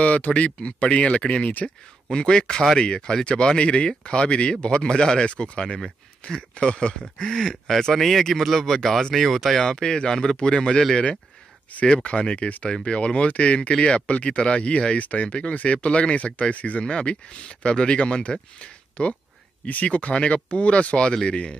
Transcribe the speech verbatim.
थोड़ी पड़ी हैं लकड़ियाँ नीचे, उनको ये खा रही है, खाली चबा नहीं रही है, खा भी रही है। बहुत मज़ा आ रहा है इसको खाने में। तो ऐसा नहीं है कि मतलब घास नहीं होता यहाँ पे, जानवर पूरे मज़े ले रहे हैं सेब खाने के इस टाइम पे। ऑलमोस्ट ये इनके लिए एप्पल की तरह ही है इस टाइम पे, क्योंकि सेब तो लग नहीं सकता इस सीज़न में, अभी फरवरी का मंथ है, तो इसी को खाने का पूरा स्वाद ले रही हैं।